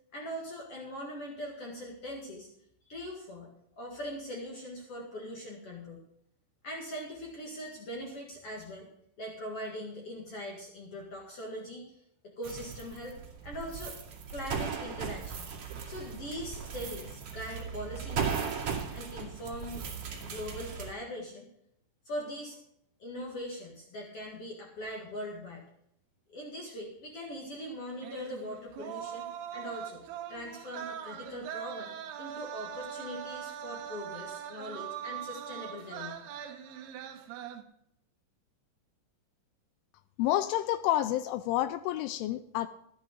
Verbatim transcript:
and also environmental consultancies thrive for offering solutions for pollution control. And scientific research benefits as well, like providing insights into toxology, ecosystem health, and also climate interaction. So these studies guide policymakers and inform global collaboration for these innovations that can be applied worldwide. In this way, we can easily monitor the water pollution and also transform a critical problem into opportunities for progress, knowledge, and sustainable development. Most of the causes of water pollution are